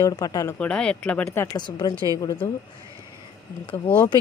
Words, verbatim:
దేవుడి పటాలు కూడా ఎట్లా పడితే అట్లా శుభ్రం చేయకూడదు. ఇంకా ఓపిక